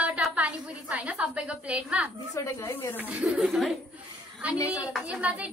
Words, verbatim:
पानीपुरी छ हैन सबैको प्लेटमा दुईवटा है मेरो अनि यसमा चाहिँ